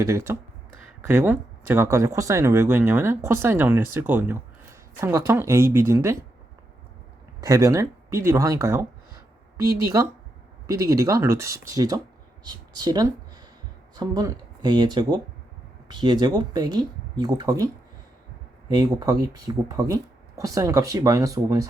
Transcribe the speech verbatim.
되겠죠? 그리고 제가 아까 전에 코사인을 왜 구했냐면은 코사인 정리를 쓸 거거든요. 삼각형 에이비디인데 대변을 비디로 하니까요. 비디가 비디 길이가 루트 십칠이죠. 십칠은 삼분 A의 제곱 B의 제곱 빼기 이 곱하기 A 곱하기 B 곱하기 코사인 값이 마이너스 오분의 삼